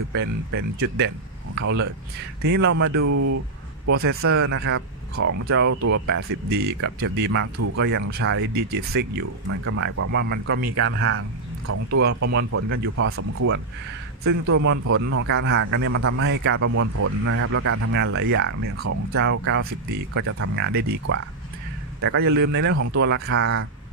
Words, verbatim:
เป็นเป็นจุดเด่นของเขาเลยทีนี้เรามาดูโปรเซสเซอร์นะครับของเจ้าตัว แปดสิบดี กับ เจ็ดดี มาร์ค ทู ก็ยังใช้ Digit ซิกอยู่มันก็หมายความว่ามันก็มีการห่างของตัวประมวลผลกันอยู่พอสมควรซึ่งตัวประมวลผลของการห่างกันเนี่ยมันทำให้การประมวลผลนะครับแล้วการทำงานหลายอย่างเนี่ยของเจ้า เก้าสิบดี ก็จะทำงานได้ดีกว่าแต่ก็อย่าลืมในเรื่องของตัวราคา